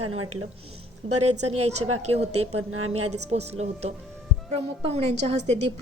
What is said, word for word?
छान वाटलं. बरेच जण यायचे बाकी होते पण आम्ही आधीच पोहोचलो होतो. प्रमुख पाहुण्यांच्या हस्ते दीप